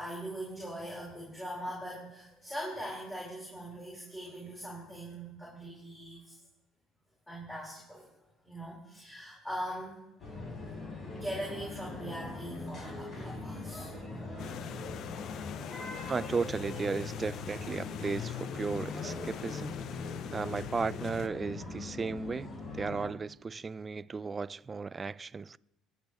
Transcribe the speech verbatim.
I do enjoy a good drama, but sometimes I just want to escape into something completely fantastical, you know. Um, get away from reality for a couple of hours. Uh, totally, there is definitely a place for pure escapism. Uh, my partner is the same way. They are always pushing me to watch more action.